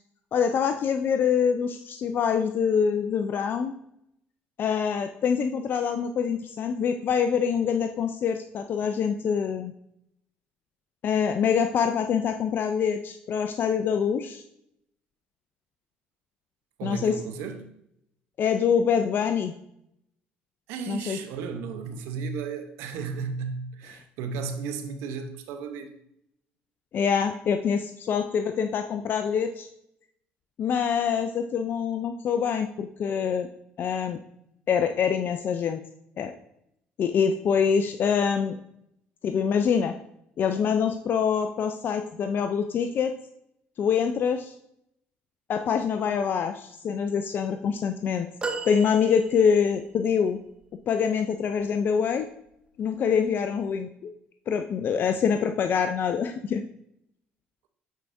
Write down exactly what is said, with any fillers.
Olha, estava aqui a ver eh, nos festivais de, de verão. Ah, tens encontrado alguma coisa interessante? Vi que vai haver aí um grande concerto, que está toda a gente ah, mega parva a tentar comprar bilhetes para o Estádio da Luz. Qual Não é que sei é o se concerto? é do Bad Bunny. Não sei Eis, se. olha, não, não fazia ideia. Por acaso conheço muita gente que gostava de ir. É, eu conheço pessoal que esteve a tentar comprar bilhetes, mas aquilo não, não correu bem, porque ah, era, era imensa gente. Era. E, e depois, ah, tipo, imagina, eles mandam-se para o, para o site da Mel Blue Ticket, tu entras, a página vai abaixo, cenas desse género constantemente. Tenho uma amiga que pediu o pagamento através da MBWay, nunca lhe enviaram o link, para, a cena para pagar, nada.